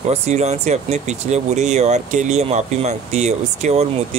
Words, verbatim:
वह शिवराम से अपने पिछले बुरे व्यवहार के लिए माफ़ी मांगती है। उसके और मोती